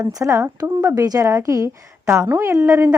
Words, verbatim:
ಒಂದ್ಸಲ ತುಂಬ ಬೇಜಾರಾಗಿ ತಾನೂ ಎಲ್ಲರಿಂದ